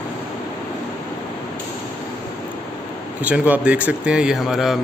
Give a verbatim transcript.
kitchen को आप देख सकते हैं, ये हमारा